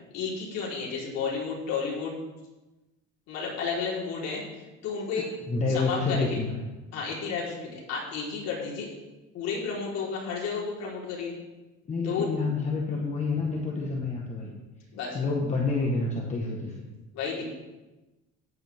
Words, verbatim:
एक ही क्यों नहीं है, जैसे बॉलीवुड टॉलीवुड, मतलब अलग अलग वुड है, तो उनको एक समाप्त करके, डाइवर्सिफिकेशन। हाँ इतनी डाइवर्सिफिकेशन, आप एक ही कर दीजिए, पूरे ही प्रमोट होगा, हर जगह को प्रमोट करिए। नहीं तो लेकिन यहाँ यहाँ पे प्रॉब्लम वही है ना, नेपोटिज्म है यहाँ पे भाई। बस लोग बढ़ने नहीं देना चाहते इस वजह से। वही दिक-